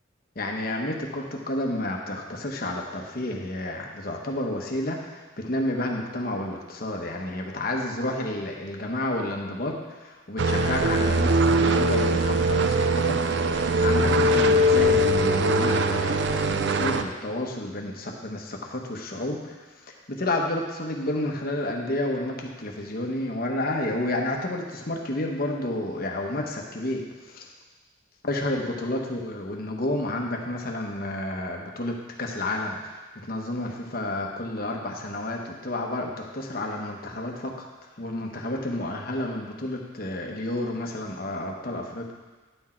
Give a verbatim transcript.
يعني أهمية كرة القدم ما بتقتصرش على الترفيه، هي بتعتبر وسيلة بتنمي بيها المجتمع والاقتصاد، يعني هي بتعزز روح ال- الجماعة والانضباط، وبتشجعك على المنافسة على الرياضة والانضباط في نفس الوقت. عندك مثلا بتساهم في عمل التكافؤ والتواصل بين الث- بين الثقافات والشعوب، بتلعب دور اقتصادي كبير من خلال الأندية والنقل التلفزيوني والرعاية، ويعني يعتبر استثمار كبير برضه يعني ومكسب كبير. أشهر البطولات و- والنجوم عندك مثلا آه، بطولة كأس العالم بتنظمها الفيفا كل أربع سنوات، وبتبقى عبارة بتقتصر على المنتخبات فقط، والمنتخبات المؤهلة من بطولة آه، اليورو مثلا، آه، أبطال أفريقيا.